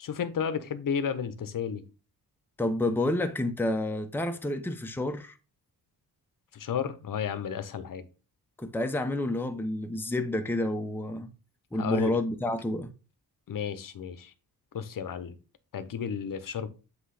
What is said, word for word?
شوف انت بقى بتحب ايه بقى من التسالي؟ طب بقول لك انت، تعرف طريقة الفشار؟ فشار، اه يا عم ده اسهل حاجه. كنت عايز اعمله اللي هو بال- بالزبدة كده و... هقول والبهارات لك. بتاعته بقى. ماشي ماشي. بص يا معلم، انت هتجيب الفشار